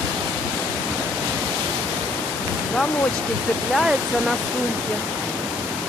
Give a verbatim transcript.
Замочки цепляются на сумке.